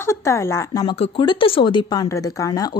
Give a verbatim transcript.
அல்லாஹ் தஆலா நமக்கு கொடுத்து சோதிப்பான்றதுக்கான